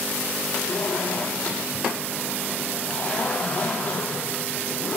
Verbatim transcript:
(no speech)